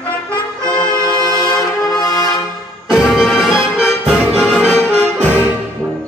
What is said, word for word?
(no speech)